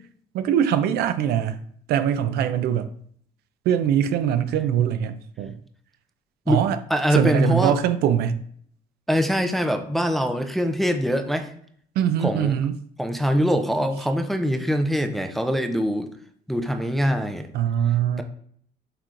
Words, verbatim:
มันก็ดูทำไม่ยากนี่นะแต่ทำไมของไทยมันดูแบบเครื่องนี้เครื่องนั้นเครื่องนู้นอะไรเงี้ยอ๋ออาอาจส่จะวนหเป็นนึ่งอาจเพจะราะว่าเป็นเพราะเครื่องปรุงไหมเออใช่ใช่แบบบ้านเราเครื่องเทศเยอะไหมอืมของอืมของชาวยุโรปเขาเขาไม่ค่อยมีเครื่องเทศไงเขาก็เลยดูดูทำง่ายอ่าๆ